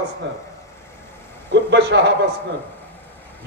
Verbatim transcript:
Qutub शाहापासनं